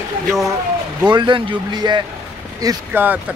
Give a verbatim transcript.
जो golden jubilee है इसका